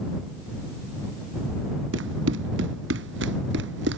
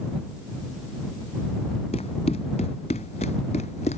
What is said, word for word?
(no speech)